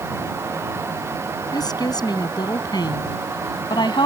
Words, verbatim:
This gives me a little pain, but I hope